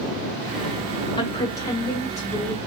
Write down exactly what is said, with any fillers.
but pretending to believe.